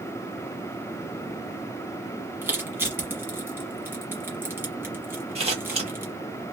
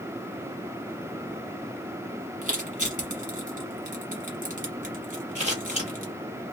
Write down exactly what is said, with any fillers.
(no speech)